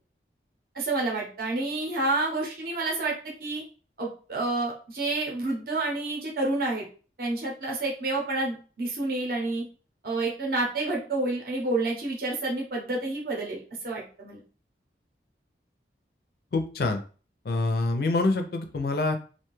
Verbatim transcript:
असं मला वाटतं आणि ह्या गोष्टींनी मला असं वाटतं, की अ, अ, जे वृद्ध आणि जे तरुण आहेत, त्यांच्यातलं असं एकमेवपणा दिसून येईल आणि अ, एक नाते घट्ट होईल आणि बोलण्याची विचारसरणी पद्धतही बदलेल, असं वाटतं मला. खूप छान. अ, मी म्हणू शकतो की तुम्हाला